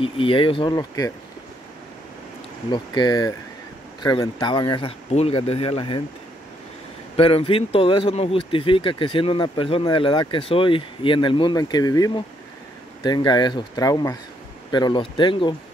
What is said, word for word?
y, y ellos son los que los que reventaban esas pulgas, decía la gente. Pero en fin, todo eso no justifica que siendo una persona de la edad que soy y en el mundo en que vivimos tenga esos traumas, pero los tengo